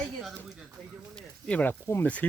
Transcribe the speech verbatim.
এবার কম